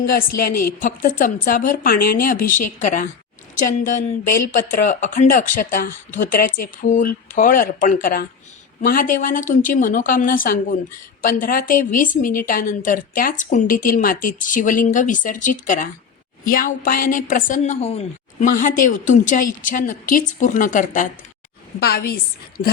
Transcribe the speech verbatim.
असल्याने फक्त चमचाभर पाण्याने अभिषेक करा. चंदन, बेलपत्र, अखंड अक्षता, धोत्र्याचे फूल, फळ अर्पण करा. महादेवांना तुमची मनोकामना सांगून पंधरा ते वीस मिनिटानंतर त्याच कुंडीतील मातीत शिवलिंग विसर्जित करा. या उपायाने प्रसन्न होऊन महादेव तुमच्या इच्छा नक्कीच पूर्ण करतात. बावीस